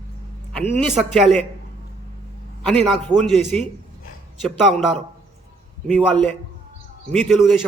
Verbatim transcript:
అన్ని సత్యాలే అని నాకు ఫోన్ చేసి చెప్తా ఉన్నారు మీ వాళ్ళే, మీ తెలుగుదేశం